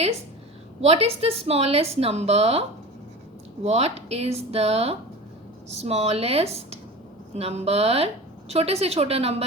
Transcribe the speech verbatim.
is, what is the smallest number? What is the smallest number? छोटे से छोटा number